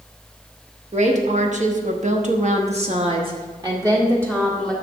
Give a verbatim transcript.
Great arches were built around the sides, and then the top